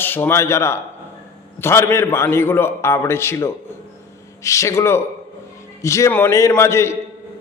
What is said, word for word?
সময় যারা ধর্মের বাণীগুলো আবড়েছিল সেগুলো যে মনের মাঝে